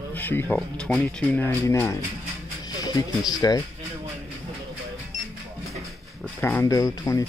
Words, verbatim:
She-Hulk, twenty-two ninety-nine. She can stay. Rakondo, twenty.